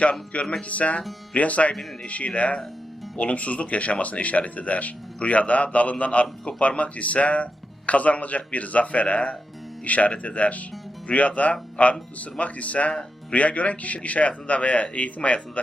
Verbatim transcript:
Karanlık görmek ise rüya sahibinin eşiyle olumsuzluk yaşamasını işaret eder. Rüyada dalından armut koparmak ise kazanılacak bir zafere işaret eder. Rüyada armut ısırmak ise rüya gören kişinin iş hayatında veya eğitim hayatında